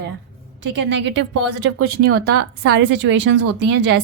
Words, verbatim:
है, ठीक है। नेगेटिव पॉजिटिव कुछ नहीं होता, सारी सिचुएशंस होती हैं जैसे